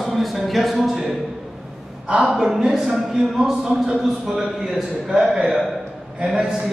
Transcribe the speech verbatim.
ની સંખ્યા શું છે? આ બંને સંખ્યાનો સમચતુષ્ફલકીય છે. કયા કયા? N I C